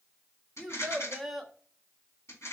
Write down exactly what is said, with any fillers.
You go, girl.